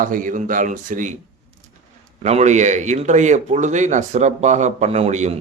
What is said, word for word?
இருந்தாலும் சரி, நம்முடைய இன்றைய பொழுதை நான் சிறப்பாக பண்ண முடியும்.